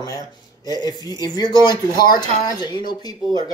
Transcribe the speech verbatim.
man. If you if you're going through hard times and you know people are